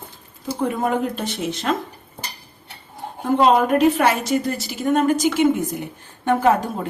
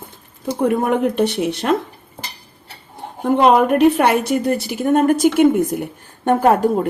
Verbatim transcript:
ഇപ്പോൾ കുരുമുളക് ഇട്ട ശേഷം നമുക്ക് ഓൾറെഡി ഫ്രൈ ചെയ്ത് വെച്ചിരിക്കുന്ന നമ്മുടെ ചിക്കൻ പീസില്ലേ, നമുക്ക് അതും കൂടി